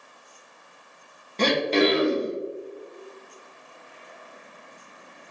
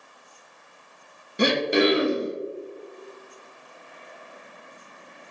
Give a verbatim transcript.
(no speech)